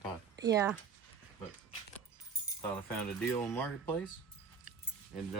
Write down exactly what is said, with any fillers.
Fine. Yeah. But thought I found a deal on Marketplace. And